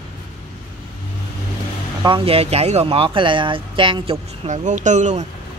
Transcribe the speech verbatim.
Con về chạy rồi một hay là trang trục là vô tư luôn à.